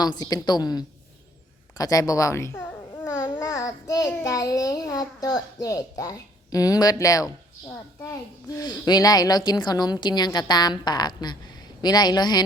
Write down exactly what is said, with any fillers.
น้องสิเป็นตุ่มเข้าใจเบาๆนี่น่าน่าเตะตายเลยฮะโตเตะตายอืมเบิดแล้วเวลาเรากินขนมกินยังกระตามปากนะเวลาเราแฮ